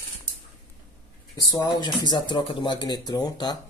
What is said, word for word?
Pessoal, já fiz a troca do magnetron, tá?